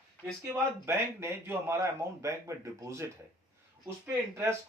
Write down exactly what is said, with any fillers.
इसके बाद बैंक ने जो हमारा अमाउंट बैंक में डिपॉजिट है उस पे इंटरेस्ट